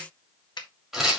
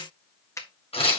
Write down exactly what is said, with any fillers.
(no speech)